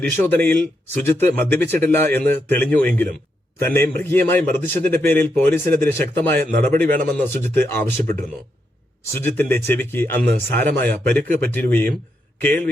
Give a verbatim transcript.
പരിശോധനയിൽ സുജിത്ത് മദ്യപിച്ചിട്ടില്ല എന്ന് തെളിഞ്ഞു എങ്കിലും തന്നെ മൃഗീയമായി മർദ്ദിച്ചതിന്റെ പേരിൽ പോലീസിനെതിരെ ശക്തമായ നടപടി വേണമെന്ന് സുജിത്ത് ആവശ്യപ്പെട്ടിരുന്നു. സുജിത്തിന്റെ ചെവിക്ക് അന്ന് സാരമായ പരിക്ക് പറ്റിയിരുകയും കേൾവി